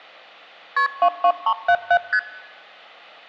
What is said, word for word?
(no speech)